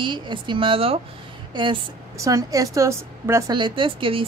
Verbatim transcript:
Y estimado, es, son estos brazaletes que dicen